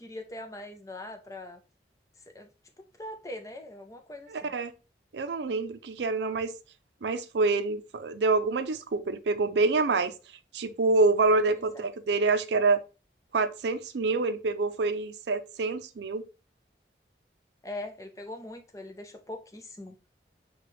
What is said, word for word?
queria ter a mais lá pra. Tipo, pra ter, né? Alguma coisa assim. É, eu não lembro o que que era, não, mas, mas foi. Ele fa- deu alguma desculpa, ele pegou bem a mais. Tipo, o valor da Pois é. hipoteca dele, acho que era quatrocentos mil, ele pegou foi setecentos mil. É, ele pegou muito, ele deixou pouquíssimo.